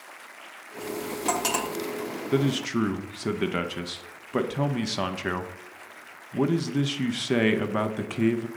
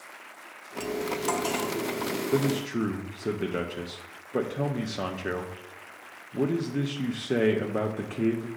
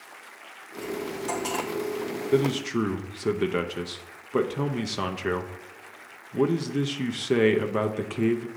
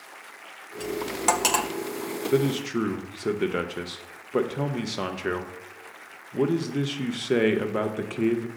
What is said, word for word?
"That is true," said the Duchess. "But tell me, Sancho, what is this you say about the cave